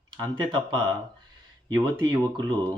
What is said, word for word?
అంతే తప్ప యువతీ యువకులు